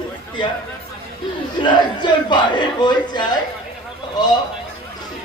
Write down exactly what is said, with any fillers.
ৰাজ্যৰ বাহিৰ হৈ যায়